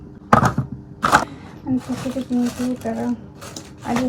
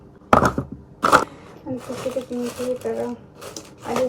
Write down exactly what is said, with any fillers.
आणि तसं त्याच्यामध्ये तर आधी